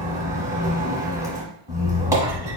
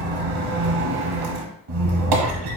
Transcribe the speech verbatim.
(no speech)